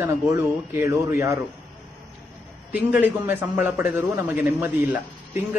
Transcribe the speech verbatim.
ನನ್ನ ಗೋಳು ಕೇಳೋರು ಯಾರು? ತಿಂಗಳಿಗೊಮ್ಮೆ ಸಂಬಳ ಪಡೆದರೂ ನಮಗೆ ನೆಮ್ಮದಿ ಇಲ್ಲ. ತಿಂಗಳ